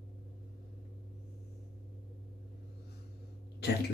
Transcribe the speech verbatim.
Gently.